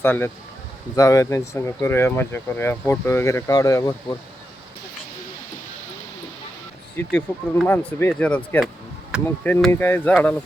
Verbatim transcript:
चालल्यात, जाऊया त्यांच्या संग, करूया मजा करूया, फोटो वगैरे काढूया भरपूर. शिटी फुकरून माणसं बेजारच केलं, मग त्यांनी काय झाडाला